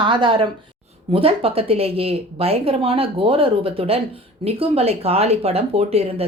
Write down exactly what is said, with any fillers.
ஆதாரம். முதல் பக்கத்திலேயே பயங்கரமான கோர ரூபத்துடன் நிகும்பலை காளி படம் போட்டு இருந்தது.